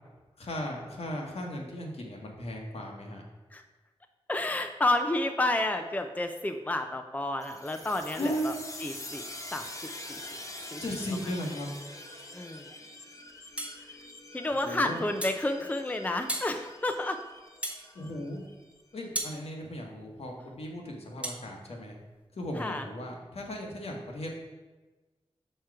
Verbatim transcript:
ค่า ค่า ค่าเงินที่อังกฤษเนี่ยมันแพงกว่าไหมครับ? ตอนพี่ไปอะเกือบ เจ็ดสิบ บาทต่อปอนด์อะ แล้วตอนเนี้ยเหลือแบบ สี่สิบ สามสิบ สี่สิบ สี่เจ็ดสิบ ปรสิบ ะมเาณนลยเหัรอครับ? อืม คิดดูว่าโอขาดทุน้! ไปครึ่ง ๆ เลยนะ โอ้โฮ เฮ้ย อันนี้ผมอยากรู้ พอคุณพี่พูดถึงสภาพอากาศใช่ไหม คือผมคอ่ยากรู้ะ ว่า ถ้า ถ้า ถ้าอย่างประเทศ